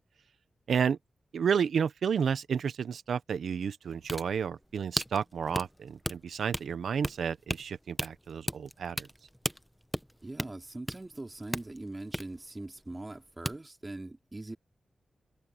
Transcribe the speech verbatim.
And it really, you know, feeling less interested in stuff that you used to enjoy or feeling stuck more often can be signs that your mindset is shifting back to those old patterns. Yeah, sometimes those signs that you mentioned seem small at first and easy